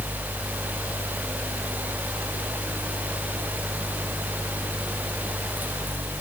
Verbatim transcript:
(no speech)